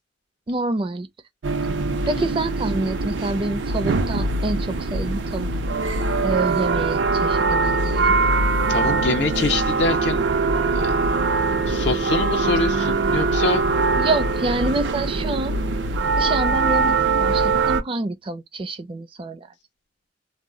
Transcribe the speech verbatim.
Normal. Peki sen tahmin et mesela benim tavuktan en çok sevdiğim tavuk e, yemeği çeşidi mesela. Tavuk yemeği çeşidi derken sosunu mu soruyorsun yoksa Yok yani mesela şu an dışarıdan yemek sipariş etsem hangi tavuk çeşidini söylerdim?